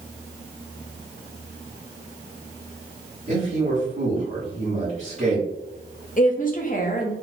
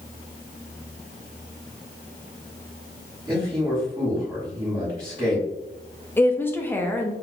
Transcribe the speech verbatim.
If he were foolhardy, he might escape. If Mister Hare and